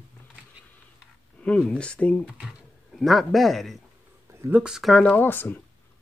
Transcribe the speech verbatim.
Hmm, this thing, not bad. It, it looks kind of awesome.